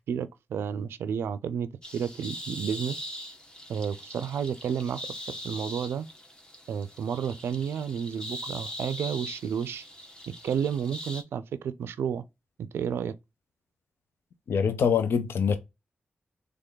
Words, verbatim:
تفكيرك في المشاريع وعجبني تفكيرك ال الbusiness آآ وبصراحة عايز أتكلّم معاك أكتر في الموضوع ده آآ في مرّة تانية ننزل بُكرة أو حاجة وِش لوِش نتكلّم وممكن نطلع بفكرة مشروع، أنت إيه رأيك؟ يا ريت طبعًا جدًا.